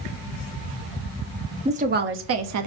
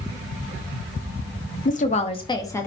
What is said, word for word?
Mister Waller's face had